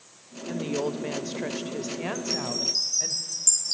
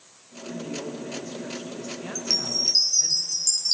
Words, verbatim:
And the old man stretched his hands out and